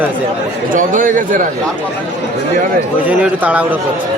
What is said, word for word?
জদ হয়ে গেছে ওই জন্য একটু তাড়াহুড়ো করছে।